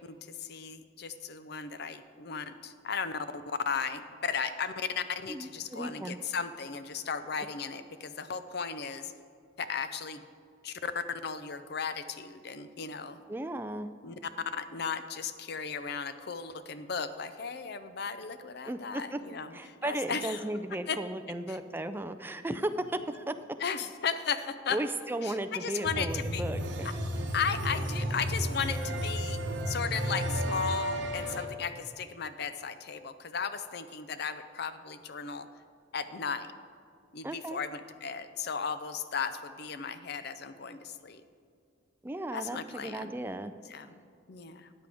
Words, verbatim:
to see just the one that I want. I don't know why, but I, I mean, I need to just go on and get something and just start writing in it, because the whole point is to actually journal your gratitude, and you know, yeah, not not just carry around a cool looking book like, hey everybody, look what I got, you know. But it, it does need to be a cool looking book though, huh? We still want it to I be just a want cool it to be book. I, I do I just want it to be sort of like small and something I can stick in my bedside table, because I was thinking that I would probably journal at night Okay. before I went to bed. So all those thoughts would be in my head as I'm going to sleep. Yeah, That's my that's a good plan. idea. So, yeah.